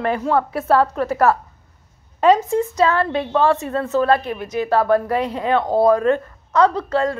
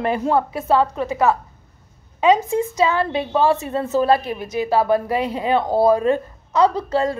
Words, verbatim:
मैं हूं आपके साथ Kritika. MC stand big boss season सोलह के विजेता बन गए हैं और अब कल